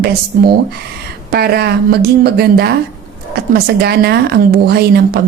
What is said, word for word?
best mo para maging maganda at masagana ang buhay ng pamilya.